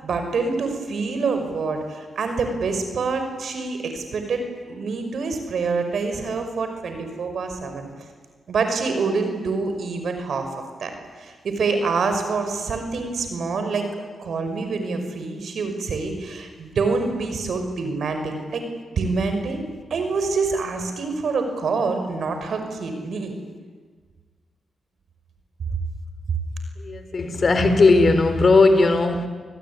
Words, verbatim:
button to feel or what. And the best part, she expected me to is prioritize her for twenty-four bar seven. But she wouldn't do even half of that. If I asked for something small like call me when you're free, she would say, don't be so demanding. Like demanding? I was just asking for a call, not her kidney. Yes, exactly. You know, bro, you know.